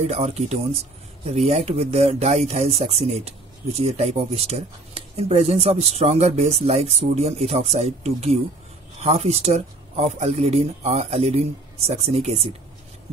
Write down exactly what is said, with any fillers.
or ketones react with the diethyl succinate, which is a type of ester, in presence of stronger base like sodium ethoxide to give half ester of alkylidene or alidine succinic acid.